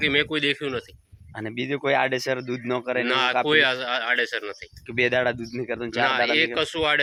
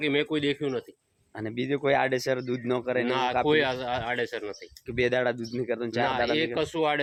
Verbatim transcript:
મેં કોઈ દેખ્યું નથી. અને બીજું કોઈ આડેસર દૂધ ન કરે? ના, કોઈ આડેસર નથી કે બે દાડા દૂધ નહીં કરતો, ચાર દાડા નહીં, કશું આડે